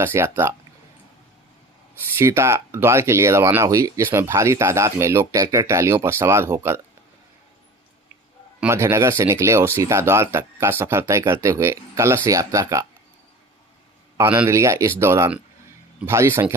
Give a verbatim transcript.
कलश यात्रा सीता द्वार के लिए रवाना हुई, जिसमें भारी तादाद में लोग ट्रैक्टर ट्रालियों पर सवार होकर मध्यनगर से निकले और सीता द्वार तक का सफर तय करते हुए कलश यात्रा का आनंद लिया। इस दौरान भारी संख्या